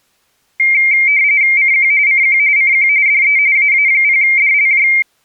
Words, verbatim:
(no speech)